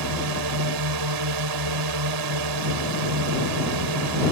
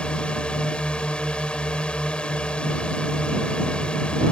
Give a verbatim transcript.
(no speech)